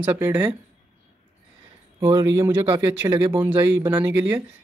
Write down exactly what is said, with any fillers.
सा पेड़ है और ये मुझे काफ़ी अच्छे लगे बोनसाई बनाने के लिए।